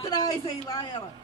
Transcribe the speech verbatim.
Traz aí lá ela.